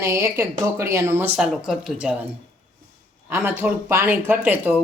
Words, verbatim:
એક એક ઢોકળિયાનો મસાલો કરતું જવાનું. આમાં થોડુંક પાણી ઘટે તો